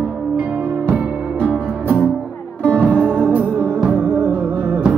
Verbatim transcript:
(no speech)